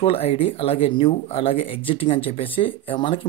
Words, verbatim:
control ID అలాగే new అలాగే exiting అని చెప్పేసి మనకి